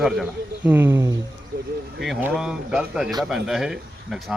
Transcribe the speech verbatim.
sir ਜਾਣਾ ਹੂੰ ਇਹ ਹੁਣ ਗਲਤ ਆ ਜਿਹੜਾ ਪੈਂਦਾ ਇਹ ਨੁਕਸਾਨ